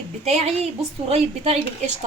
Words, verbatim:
بتاعي بصوا الرايب بتاعي بالقشطه